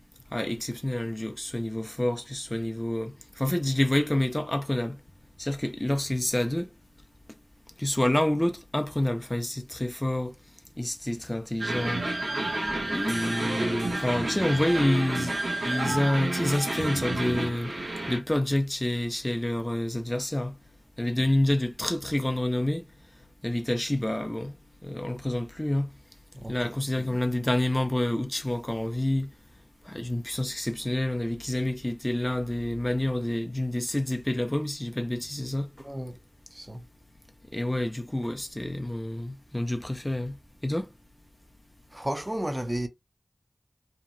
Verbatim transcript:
ah, exceptionnel, hein, le duo, que ce soit niveau force, que ce soit niveau... Enfin, en fait, je les voyais comme étant imprenables. C'est-à-dire que lorsqu'ils étaient à deux, que ce soit l'un ou l'autre, imprenable. Enfin, ils étaient très forts, ils étaient très intelligents. Et... Enfin, tu sais, on voyait, ils, ils, ils inspiraient une sorte de, de peur directe chez, chez leurs adversaires. On avait deux ninjas de très très grande renommée. On avait Itachi, bah bon, euh, on le présente plus. Hein. Là, considéré comme l'un des derniers membres Uchiwa encore en vie, bah, d'une puissance exceptionnelle. On avait Kisame qui était l'un des manieurs des, d'une des sept épées de la brume, si j'ai pas de bêtises, c'est ça? Ouais, c'est ça. Et ouais, du coup, ouais, c'était mon, mon dieu préféré. Et toi? Franchement, moi j'avais